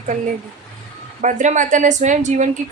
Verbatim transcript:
कर लेगी। भद्रा माता ने स्वयं जीवन की